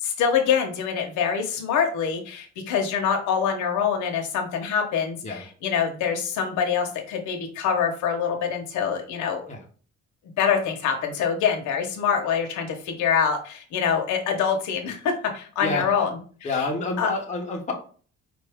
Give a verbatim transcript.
Still, again, doing it very smartly because you're not all on your own, and if something happens, Yeah. you know, there's somebody else that could maybe cover for a little bit until, you know, Yeah. better things happen. So again, very smart while you're trying to figure out, you know, a adulting on Yeah. your own. Yeah. I'm I'm Uh I'm I'm fi